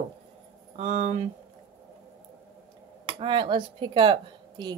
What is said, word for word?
Um, all right, let's pick up the